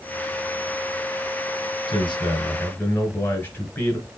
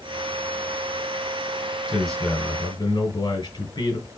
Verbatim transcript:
Since then, I have been obliged to beat